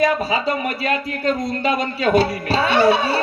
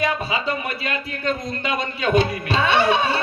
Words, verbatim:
भाद मजाती के वृंदावन के Holy में